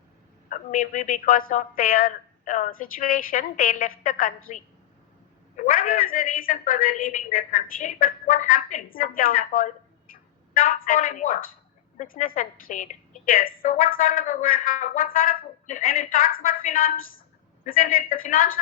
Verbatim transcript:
maybe because of their uh, situation, they left the country. Whatever is the reason for their leaving their country, but what happened? Something downfall. Happened. Downfall in what? Business and trade. Yes. So what sort of a what sort of and it talks about finance, isn't it? The financial